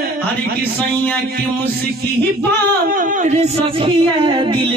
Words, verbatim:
हर की सैया की मुस्की बार सखिया दिल